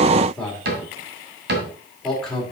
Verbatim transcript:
Okno